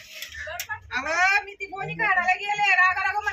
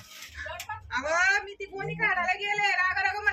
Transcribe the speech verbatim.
अगं मी ती गोणी काढायला गेले राग राग